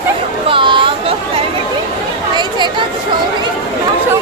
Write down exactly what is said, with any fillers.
বাবা এই যে এটা ছবি